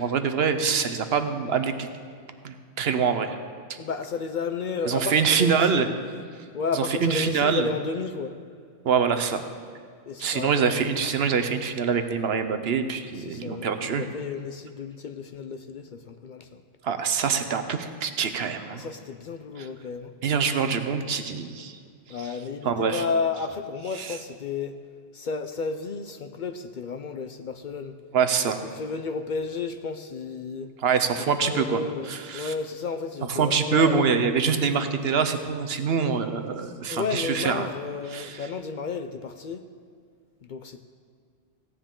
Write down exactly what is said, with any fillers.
En vrai de vrai, ça les a pas amenés très loin en vrai. Bah, ça les a amenés. euh, Ils ont à fait une partir de la finale, Ouais, à ils ont fait partir une de la demi, finale. d'aller en demi, quoi. Ouais, voilà ça. Et Sinon, ils ça, avaient fait une, sinon, ils avaient fait une finale avec Neymar et Mbappé, et puis c'est ça. ils ont perdu. Et après, Messi de huitième de finale d'affilée, ça fait un peu mal, ça. Ah, ça, c'était un peu compliqué quand même. Ah, ça, c'était bien douloureux, quand même. Meilleur joueur du monde qui. Ouais, mais il Enfin, était bref. pas. Après, pour moi, je pense que c'était. Sa, sa vie, son club, c'était vraiment le F C Barcelone. Ouais, c'est ça. Il fait venir au P S G, je pense. Il... Ah, ils s'en foutent un petit peu, quoi. Ouais, c'est ça, en fait. Ils s'en foutent un petit peu. Bon, il y avait juste Neymar qui était là, c'est bon. Sinon, euh, enfin, ouais, qu'est-ce que je vais faire? Euh, bah non, Di Maria, il était parti. Donc, c'est